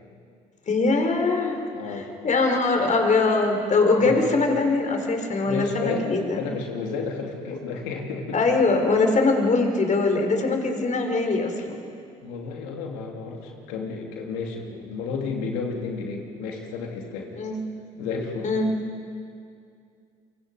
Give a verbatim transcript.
ياه! يا نهار أبيض! طب وجايب السمك ده منين أساسًا والّا مش سمك عارف، إيه ده؟ أنا مش وإزاي دخل في الكيس ده يعني أيوه، والّا سمك بلطي ده والّا إيه؟ ده سمك الزينة غالي أصلًا. والله آه، ما ما أعرفش، كان بي كان ماشي المرة دي بيبيعه باتنين جنيه، ماشي سمك يستاهل، إمم، زي الفل. إمم.